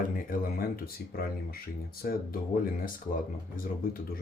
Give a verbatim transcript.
елемент у цій пральній машині. Це доволі нескладно і зробити дуже